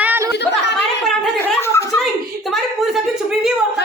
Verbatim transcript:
तुम्हारे पराठे दिख रहे हैं, वो कुछ नहीं, तुम्हारी पूरी सब्जी छुपी हुई वो